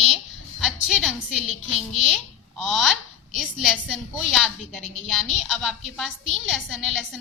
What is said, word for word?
अच्छे ढंग से लिखेंगे और इस लेसन को याद भी करेंगे। यानी अब आपके पास तीन लेसन है। लेसन